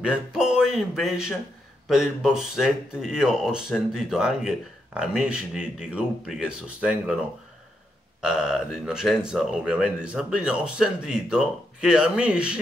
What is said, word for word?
E poi invece per il Bossetti io ho sentito anche amici di, di gruppi che sostengono uh, l'innocenza ovviamente di Sabrina, ho sentito che amici